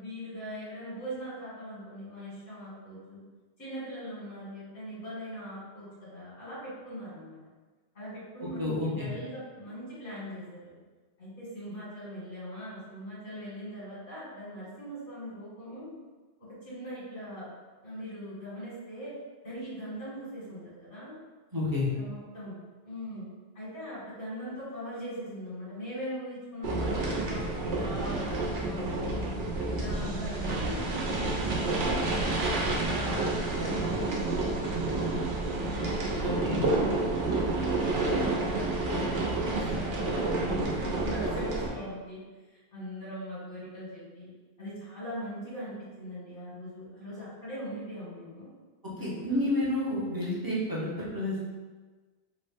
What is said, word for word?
వీలుగా ఎక్కడైనా భోజనాలకు ఆపాలనుకోండి మన ఇష్టం ఆపుకోవచ్చు. చిన్న పిల్లలున్నారు ఎప్పుడైనా ఇబ్బందైనా ఆపుకోవచ్చు కదా! అలా పెట్టుకున్నారనమాట. అలా పెట్టుకొని ఓకే. మంచి ఓకే. డల్‌గా మంచి ప్లాన్ చేశారు. అయితే సింహాచలం ఎళ్ళామా, సింహాచలం వెళ్ళిన తర్వాత అక్కడ నరసింహస్వామి రూపం ఒక చిన్న ఇట్లా ఆహ్, మీరు గమనిస్తే దానికి గంధం పూసేసుంటది కదా! ఓకే. ఇట్లా మొత్తం. హ్మ్. అయితే అట్లా గంధంతో కవర్ చేసేసిందనమాట. మేమేం ఊహించుకున్నాం నరసింహస్వామి బాగా కూర్చొని ఇట్లా గంధం ఓకే. నరసింహస్వామికి అందరం మా కోరికలు చెప్పి, అది చాలా మంచిగా అనిపిచ్చిందండి ఆ రోజు. ఆ రోజు అక్కడే ఉండిపోయాం మేము. ఓకే. ఇంకా ఈ మీరు వెళ్తే ఈ పవిత్ర ప్రదేశం